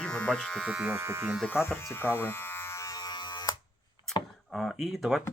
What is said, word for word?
І ви бачите, тут є ось такий індикатор цікавий. І давайте